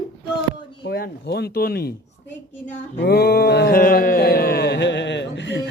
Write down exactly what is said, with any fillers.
Tooni. Oh yan, Hontoni. Steak kina. Oh. Okay.